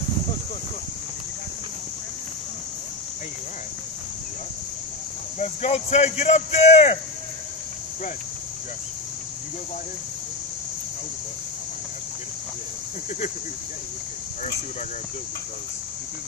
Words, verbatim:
Push, push, push. Hey, you all right? Let's go, Tay. Get up there. Fred. Yes. You go by here? No, but I might have to get it. Yeah. I gotta see what I gotta do because